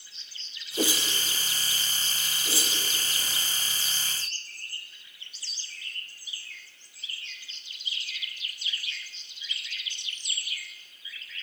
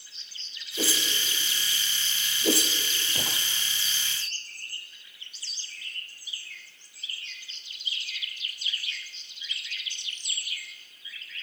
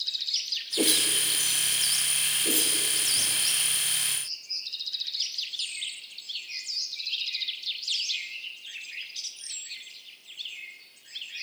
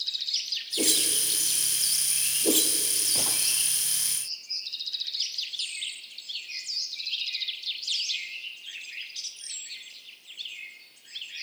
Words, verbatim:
(no speech)